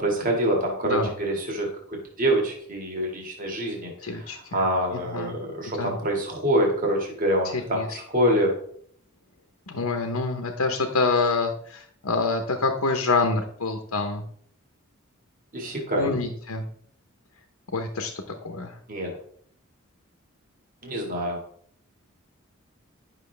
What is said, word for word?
происходило там, короче Да. говоря, сюжет какой-то девочки, ее личной жизни, Девочки. Мгм. а, что там Да. происходит, короче говоря, у них там в Интересно. школе. Ой, ну это что-то, а, это какой жанр был там? Иссякай. Помните? Ой, это что такое? Нет, не знаю.